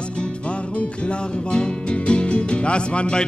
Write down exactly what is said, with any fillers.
Gut war und klar war, dass man bei